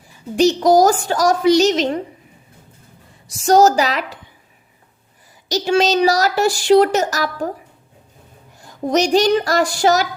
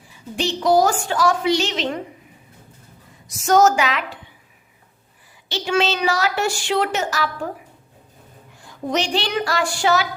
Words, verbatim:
the cost of living so that it may not shoot up within a short